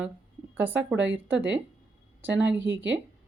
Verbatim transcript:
ಕಸ ಕೂಡ ಇರ್ತದೆ. ಚೆನ್ನಾಗಿ ಹೀಗೆ